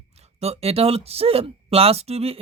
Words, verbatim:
তো এটা হচ্ছে প্লাস টু বি